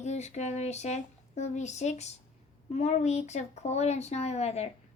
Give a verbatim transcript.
Goose Gregory said, "It will be six more weeks of cold and snowy weather.